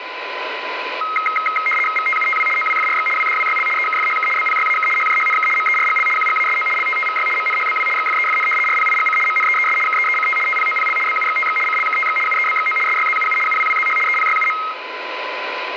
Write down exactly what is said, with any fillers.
(no speech)